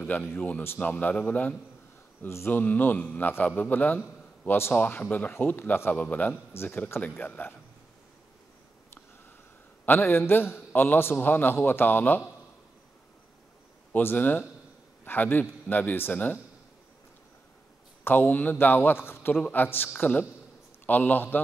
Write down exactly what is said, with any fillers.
Yunus nomlari bilan, Zunnun laqabi bilan va Sohibul Hud laqabi bilan zikr qilinganlar. Ana endi Alloh subhanahu va taolo o'zini Habib nabisini qavmni da'vat qilib turib, achchiq qilib, Allohdan